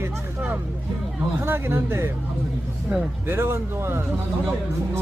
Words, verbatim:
참 편하긴 한데 내려가는 동안